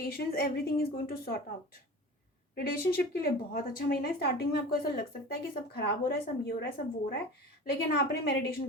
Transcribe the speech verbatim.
Patience, everything is going to sort out. Relationship के लिए बहुत अच्छा महीना है। स्टार्टिंग में आपको ऐसा लग सकता है कि सब खराब हो रहा है, सब ये हो रहा है, सब वो हो रहा है, लेकिन आपने मेडिटेशन